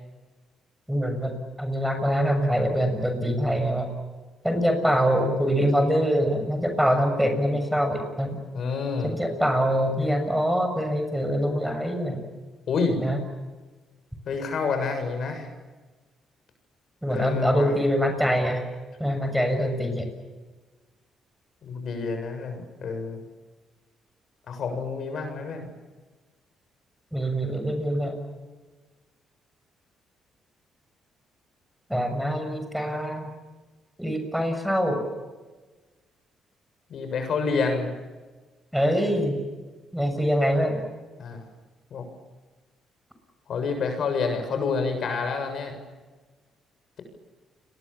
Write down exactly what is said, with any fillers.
เหมือนแบบอนุรักษ์วัฒนธรรมไทยเป็นดนตรีไทยไงว่าฉันจะเป่าคุยรีคอร์เดอร์ฉันจะเป่าทำเป็ดให้ไม่เข้าอีกนะอืฉันจะมเป่าเพียงอ๋อเพื่อให้เธอหลงไหลเนี่ยอุ้ยนะเฮ้ยเข้ากันนะอย่างนี้นะเหมือนเอาเอาดนตรีไปมัดใจไงนะมัดใจด้วยดนตรีเนี่ยดีนะเนี่ยเออเอาของมึงมีบ้างนะเนี่ยมีมีเรื่อยๆแบบแปดนาฬิการีบไปเข้าดีไปเข้าเรียนเอ้ยไงคือยังไงเพื่อนอ่าบอกพอรีบไปเข้าเรียนเนี่ยเขาดูนาฬิกาแล้วตอนเนี้ย